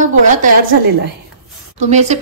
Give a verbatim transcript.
गोळा तयार झालेला आहे. तुम्ही याचे